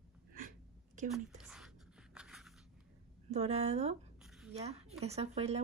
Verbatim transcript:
Qué bonitas. Dorado. Ya, esa fue la